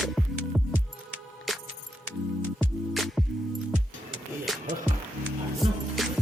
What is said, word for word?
(no speech)